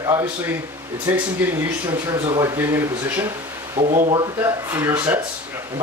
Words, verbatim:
Obviously, it takes some getting used to in terms of like getting into position, but we'll work with that for your sets. Yeah.